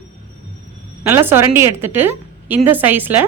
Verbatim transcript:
நல்லா சுரண்டி எடுத்துட்டு இந்த சைஸில்